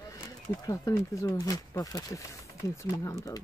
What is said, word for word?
Vi pratar inte så högt bara för att det finns så många andra